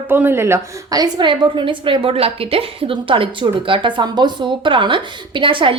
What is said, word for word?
കുഴപ്പമൊന്നുമില്ലല്ലോ. അല്ലെങ്കിൽ spray ബോട്ടിലുണ്ടെങ്കിൽ spray ബോട്ടിലാക്കിയിട്ട് ഇതൊന്ന് തളിച്ചു കൊടുക്കുക കേട്ടോ. സംഭവം സൂപ്പറാണ്. പിന്നെ ആ ശല്യം